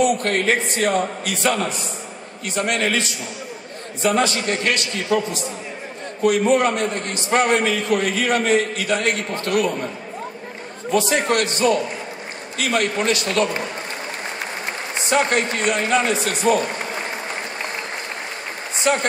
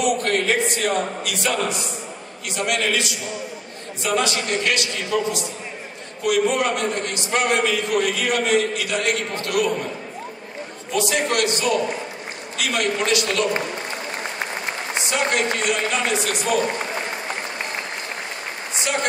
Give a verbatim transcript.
Pouka i lekcija i za nas, i za mene lično, za našите грешки и пропусти, кои мораме да ги исправиме и коригираме и да не ги повторуваме. Во секое зло има и по нешто добро. Сакајќи да ни нанесе зло, сакајќи